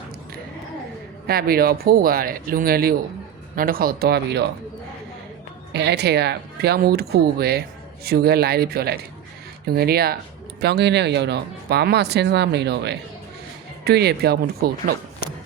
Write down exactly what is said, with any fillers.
အဲ့ပြီးတော့အဖိုးကလည်းလူငယ်လေးကိုနောက်တစ်ခေါက်သွားပြီးတော့အဲအဲ့ထဲကပြောင်းမှုတစ်ခုပဲယူခဲ့လိုက်လို့ပြောလိုက်တယ်လူငယ်လေးကပြောင်းခင်းတဲ့ရောက်တော့ဘာမှစဉ်းစားမနေတော့ပဲတွေ့တဲ့ပြောင်းမှုတစ်ခုနှုတ်